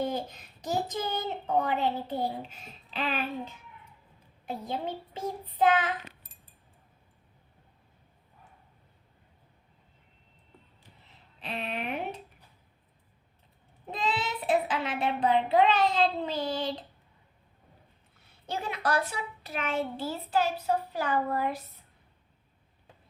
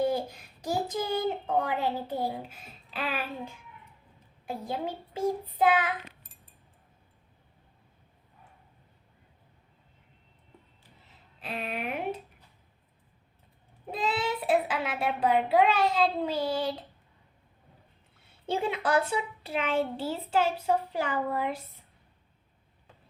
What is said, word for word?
a kitchen or anything, and a yummy pizza. And this is another burger I had made. You can also try these types of flowers.